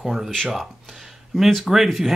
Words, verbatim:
corner of the shop. I mean, it's great if you